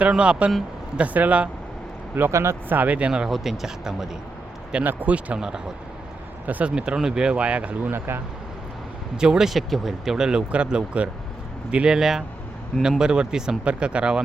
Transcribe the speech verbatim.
मित्रांनो, आपण दसऱ्याला लोकांना चावे देणार आहोत त्यांच्या हातामध्ये, त्यांना खुश ठेवणार आहोत. तसंच मित्रांनो, वेळ वाया घालवू नका. जेवढं शक्य होईल तेवढं लवकरात लवकर दिलेल्या नंबरवरती संपर्क करावा.